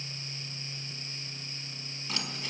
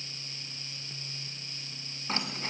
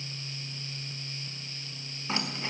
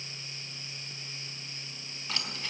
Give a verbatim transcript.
(no speech)